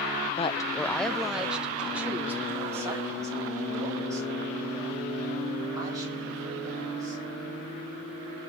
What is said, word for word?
But were I obliged to choose between supplements and books, I should prefer those.